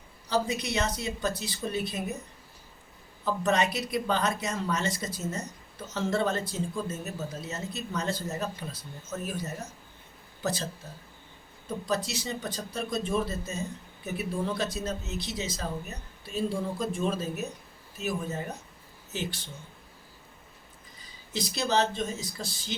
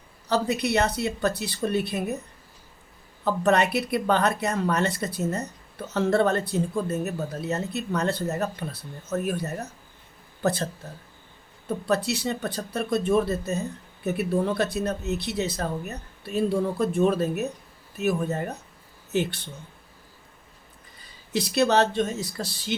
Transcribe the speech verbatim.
अब देखिए यहाँ से ये पच्चीस को लिखेंगे। अब ब्रैकेट के बाहर क्या है, माइनस का चिन्ह है, तो अंदर वाले चिन्ह को देंगे बदल, यानी कि माइनस हो जाएगा प्लस में और ये हो जाएगा पचहत्तर। तो पच्चीस में पचहत्तर को जोड़ देते हैं, क्योंकि दोनों का चिन्ह अब एक ही जैसा हो गया, तो इन दोनों को जोड़ देंगे तो ये हो जाएगा एक सौ। इसके बाद जो है इसका सी